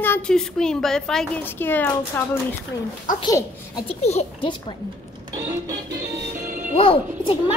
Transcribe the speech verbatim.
Not to scream, but if I get scared, I'll probably scream. Okay, I think we hit this button. Whoa, it's like